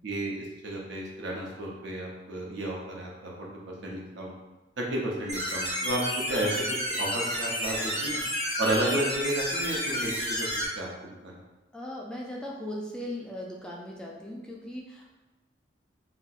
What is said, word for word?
ये इस जगह पे इस किराना स्टोर पे आप ये ऑफ़र है आपका forty percent discount, thirty percent discount. तो आपको क्या ऐसे कुछ ऑफ़र के साथ लाभ देती हैं और अलग-अलग जगह जाती हैं या सिर्फ़ एक ही जगह फ़िक्स है आपकी दुकान? अ, मैं ज़्यादा होलसेल अ, दुकान में जाती हूँ क्योंकि